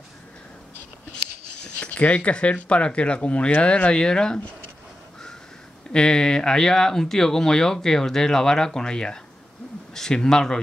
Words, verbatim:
¿Qué hay que hacer para que la comunidad de la hiedra eh, haya un tío como yo que os dé la vara con ella, sin mal rollo?